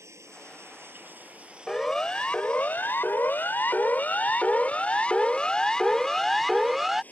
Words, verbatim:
(no speech)